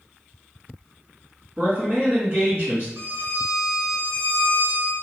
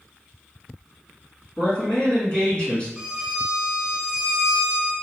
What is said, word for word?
For if a man engages